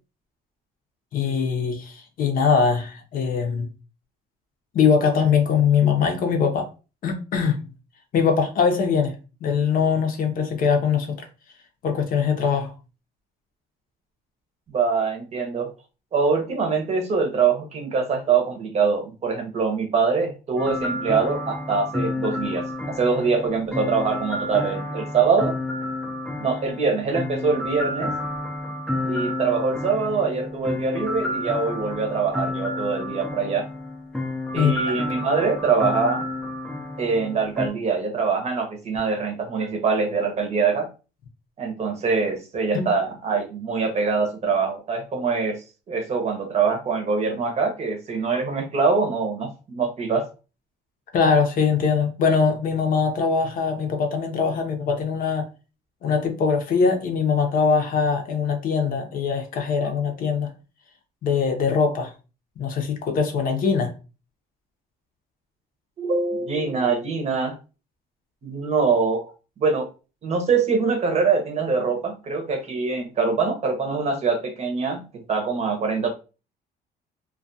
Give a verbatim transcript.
Y, y nada, em, vivo acá también con mi mamá y con mi papá. Mi papá a veces viene, él no, no siempre se queda con nosotros por cuestiones de trabajo. Va, entiendo. O últimamente eso del trabajo aquí en casa ha estado complicado. Por ejemplo, mi padre estuvo desempleado hasta hace dos días. Hace dos días fue que empezó a trabajar como total el, el sábado. No, el viernes. Él empezó el viernes y trabajó el sábado. Ayer tuvo el día libre y ya hoy volvió a trabajar. Lleva todo el día por allá. Y mi madre trabaja en la alcaldía. Ella trabaja en la oficina de rentas municipales de la alcaldía de acá. Entonces, ella está ahí muy apegada a su trabajo. ¿Sabes cómo es eso cuando trabajas con el gobierno acá? Que si no eres un esclavo, no, no, no vivas. Claro, sí, entiendo. Bueno, mi mamá trabaja, mi papá también trabaja, mi papá tiene una, una tipografía y mi mamá trabaja en una tienda, ella es cajera en una tienda de, de ropa. No sé si te suena Gina. Gina, Gina, no. Bueno, no sé si es una carrera de tiendas de ropa. Creo que aquí en Carúpano, Carúpano es una ciudad pequeña que está como a cuarenta